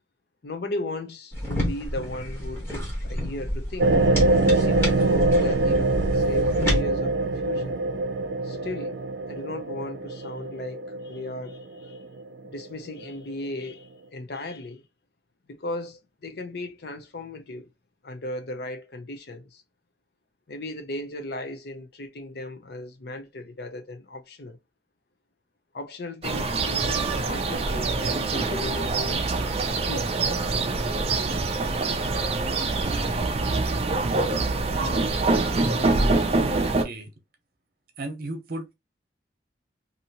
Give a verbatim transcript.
Nobody wants to be the one who took a year to think, even though that year could save a few years of confusion. Still, I do not want to sound like we are dismissing M B A entirely because they can be transformative under the right conditions. Maybe the danger lies in treating them as mandatory rather than optional. Optional things like empathy, flexibility, Okay. And you put